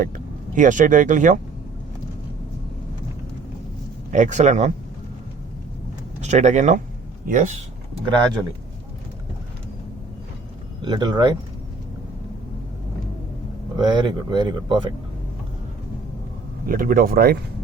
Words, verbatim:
Here, straight the vehicle here. Excellent, ma'am. Straight again now. Yes, gradually. Little right. Very good, very good, perfect. Little bit of right.